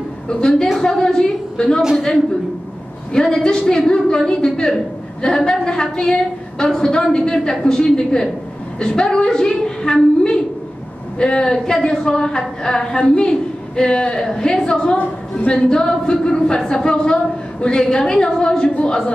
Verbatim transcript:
وكنت خرجي بنابض انتر يعني تشتي يقول كوني دكر لهبرنا حقيقة بالخضان دكر تكوشين دكر جبر وجي حمي اه كدي خوا حمي اه هذا خو من دا فكر وفلسفة خو ولي قارين خو جبو أزر